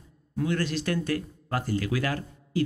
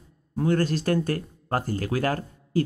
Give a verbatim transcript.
muy resistente, fácil de cuidar y